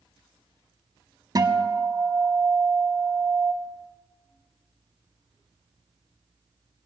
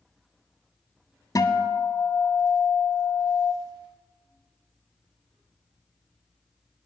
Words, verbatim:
(no speech)